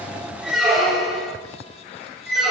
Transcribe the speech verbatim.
(no speech)